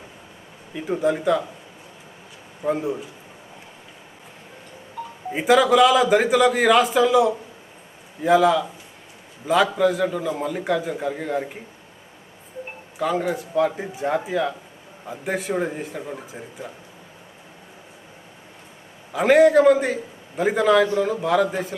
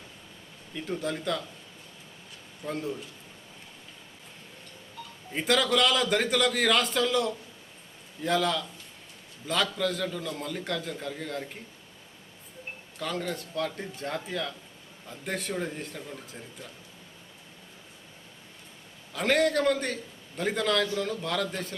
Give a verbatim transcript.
ఇటు దళిత బంధువులు. ఇతర కులాల దళితులకు ఈ రాష్ట్రంలో ఇలా బ్లాక్ ప్రెసిడెంట్ ఉన్న మల్లికార్జున ఖర్గే గారికి కాంగ్రెస్ పార్టీ జాతీయ అధ్యక్షుడు చేసినటువంటి చరిత్ర. అనేక మంది దళిత నాయకులను భారతదేశంలో